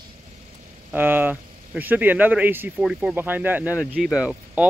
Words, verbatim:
Uh, there should be another A C forty-four behind that, and then a Jibo. All